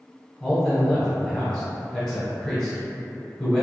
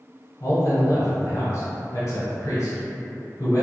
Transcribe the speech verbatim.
All then left the house, except the priest, who went